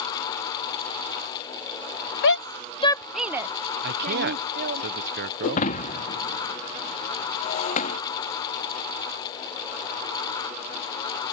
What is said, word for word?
Mister Penis! I can't, said the Scarecrow.